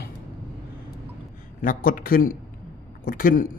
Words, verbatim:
แล้วกดขึ้นกดขึ้น